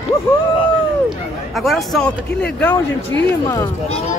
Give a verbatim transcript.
Uhul! Agora solta. Que legal, gente, irmã.